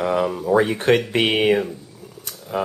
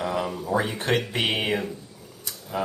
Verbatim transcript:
Um, or you could be